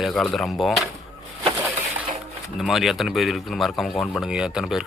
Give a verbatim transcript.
காலத்து ரம்பம் இந்த மாதிரி எத்தனை பேர் இருக்குன்னு மறக்காமல் கவுண்ட் பண்ணுங்கள். எத்தனை பேர்